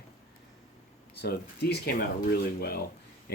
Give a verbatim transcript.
So these came out really well.